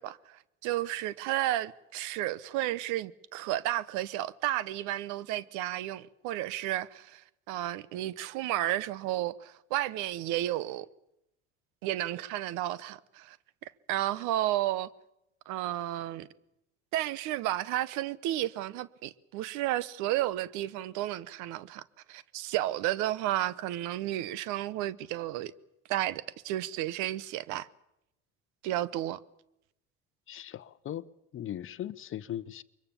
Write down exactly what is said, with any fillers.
吧，就是它的尺寸是可大可小，大的一般都在家用，或者是，啊、呃你出门儿的时候外面也有，也能看得到它。然后，嗯，但是吧，它分地方，它比不是所有的地方都能看到它。小的的话，可能女生会比较带的，就是随身携带比较多。小的女生随身携